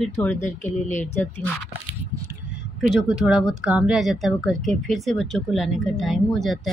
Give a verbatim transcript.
फिर थोड़ी देर के लिए लेट जाती हूँ। फिर जो कोई थोड़ा बहुत काम रह जाता है वो करके फिर से बच्चों को लाने का टाइम हो जाता है।